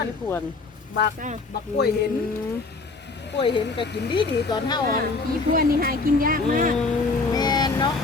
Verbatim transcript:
ไม่ควรบักบักกล้วยเห็นกล้วยเห็นก็กินดีดีตอนเท่าอันอีเพื่อนนี่หายกินยากมากแม่เนาะ